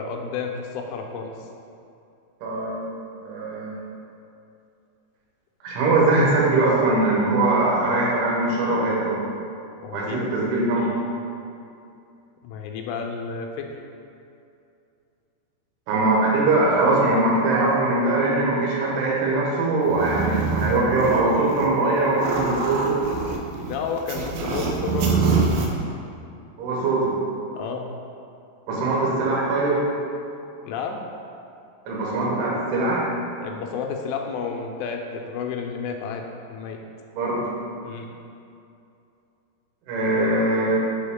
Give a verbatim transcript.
قدام في الصحراء خالص. طيب آه، عشان هو ازاي هيسجل اصلا ان هو رايح يعمل مشوار وهيتوه، ما هو دي وهيسيب التسجيل جنبه؟ ما هي دي بقى الفكرة. طب ما هو كده خلاص، ما هم كده يعرفوا ان ده، لان مفيش حد هيقتل نفسه يعني، هيروح يقف على طول جنب ميه ومحدش بصوته. لا هو كان هو صوته. هو صوته. اه. بصمات السلاح طيب؟ نعم. البصمات بتاعت السلاح. البصمات السلاح ما هو بتاعت الراجل اللي مات عادي الميت. برضه. مم. آه